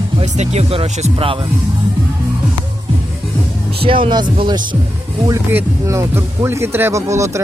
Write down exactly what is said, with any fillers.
Ось такі, коротше, справи. Ще у нас були ж кульки, ну, кульки треба було тримати.